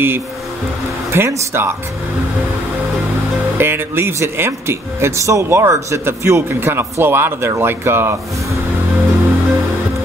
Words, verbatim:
pen stock and it leaves it empty. It's so large that the fuel can kind of flow out of there like uh,